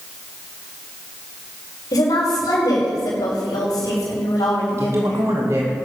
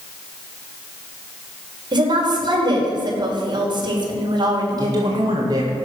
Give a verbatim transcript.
Is it not splendid, said both the old statesman who had already Into a corner, David.